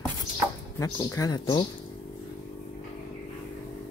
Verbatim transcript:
Nắp cũng khá là tốt.